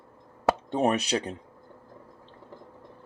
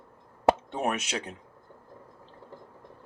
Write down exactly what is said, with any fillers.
The orange chicken.